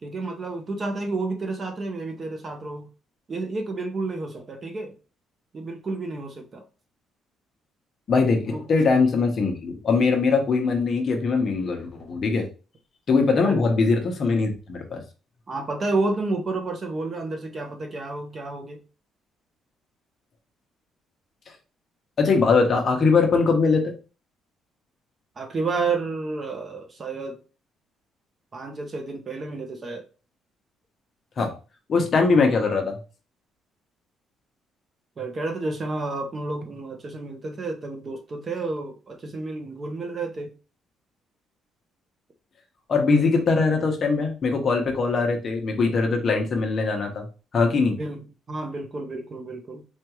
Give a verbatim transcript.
ठीक है, मतलब तू चाहता है कि वो भी तेरे साथ रहे, मैं भी तेरे साथ रहूँ, ये ये बिल्कुल नहीं हो सकता, ठीक है, ये बिल्कुल भी नहीं हो सकता। भाई देख, तो इतने टाइम से मैं सिंगल हूँ और मेरा मेरा कोई मन नहीं कि अभी मैं मिंगल हूँ, ठीक है। तो कोई पता है मैं बहुत बिजी रहता हूँ, समय नहीं रहता मेरे पास। हाँ पता है, वो तुम ऊपर ऊपर से बोल रहे हो, अंदर से क्या पता क्या हो क्या होगे। अच्छा एक बात बता, आखिरी बार अपन कब मिले थे? आखिरी बार अ, शायद पाँच या छह दिन पहले मिले थे शायद। हाँ, उस टाइम भी मैं क्या कर रहा था? कह कह रहे थे जैसे हाँ अपन लोग अच्छे से मिलते थे, तब दोस्त तो थे, अच्छे से मिल घुल मिल रहे थे। और बिजी कितना रह रहा था उस टाइम में? मेरे को कॉल पे कॉल आ रहे थे, मेरे को इधर उधर क्लाइंट से मिलने जाना था, हाँ कि नहीं? बिल हाँ बिल्कुल बिल्कुल बिल्कुल।